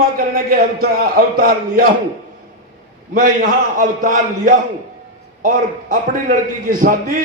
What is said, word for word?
करने के अवतार लिया हूं, मैं यहां अवतार लिया हूं और अपनी लड़की की शादी